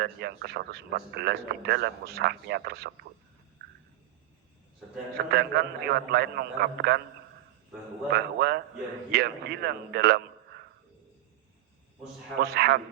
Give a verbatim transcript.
dan yang ke seratus empat belas di dalam mushafnya tersebut. Sedangkan riwayat lain mengungkapkan bahwa yang hilang dalam mushaf